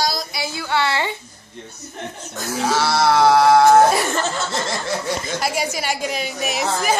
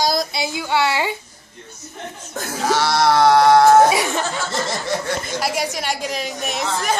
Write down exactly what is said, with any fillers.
And you are? Ah. I guess you're not getting any names.